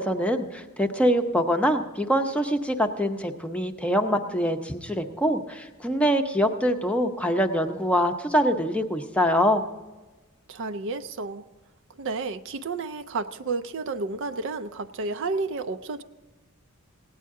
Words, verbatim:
에서는 대체육 버거나 비건 소시지 같은 제품이 대형마트에 진출했고, 국내의 기업들도 관련 연구와 투자를 늘리고 있어요. 잘 이해했어. 근데 기존에 가축을 키우던 농가들은 갑자기 할 일이 없어지고